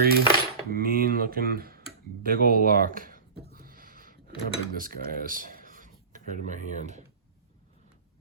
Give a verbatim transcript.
Very mean looking big old lock. Look how big this guy is compared to my hand.